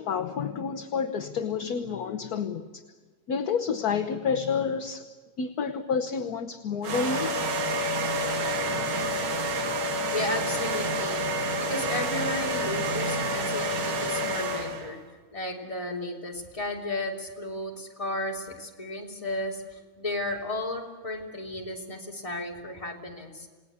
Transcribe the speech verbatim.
powerful tools for distinguishing wants from needs. Do you think society pressures people to perceive wants more than needs? Yeah, absolutely. Because everywhere you look, there's a message that is more measured, like the latest gadgets, clothes, cars, experiences. They are all portrayed as necessary for happiness.